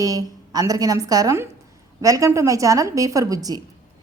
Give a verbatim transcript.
అందరికీ నమస్కారం. Welcome to my channel be for Bujji.